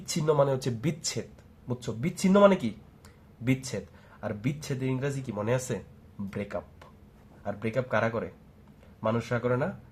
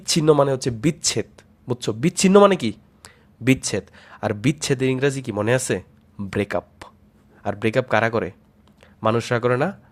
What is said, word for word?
বিচ্ছিন্ন মানে হচ্ছে বিচ্ছেদ, বুঝছো? বিচ্ছিন্ন মানে কি? বিচ্ছেদ। আর বিচ্ছেদের ইংরেজি কি মনে আছে? ব্রেকআপ। আর ব্রেকআপ কারা করে? মানুষরা করে না,